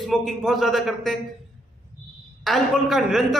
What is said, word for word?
smoking बहुत ज्यादा करते हैं, अल्कोहल का निरंतर